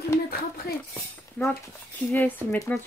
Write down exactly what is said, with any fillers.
Tu le mettras après. Non, tu viens ici maintenant.